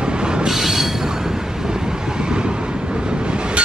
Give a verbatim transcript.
(no speech)